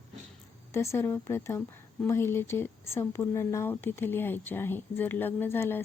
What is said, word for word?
तर सर्वप्रथम महिलेचे संपूर्ण नाव तिथे लिहायचे आहे. जर लग्न झालं